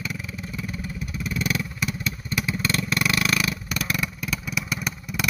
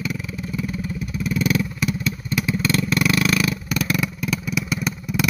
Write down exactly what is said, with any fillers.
(no speech)